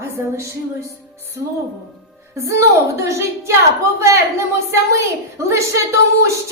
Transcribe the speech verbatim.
а залишилось слово. Знов до життя повернемося ми лише тому, що